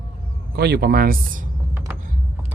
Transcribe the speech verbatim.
ก็อยู่ประมาณ